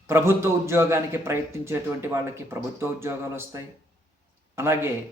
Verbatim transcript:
ప్రభుత్వ ఉద్యోగానికి ప్రయత్నించేటువంటి వాళ్ళకి ప్రభుత్వ ఉద్యోగాలు వస్తాయి. అలాగే